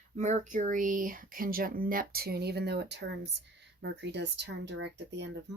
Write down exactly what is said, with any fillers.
Mercury conjunct Neptune, even though it turns, Mercury does turn direct at the end of